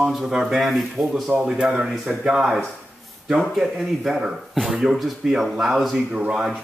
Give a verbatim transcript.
with our band, he pulled us all together and he said, guys, don't get any better or you'll just be a lousy garage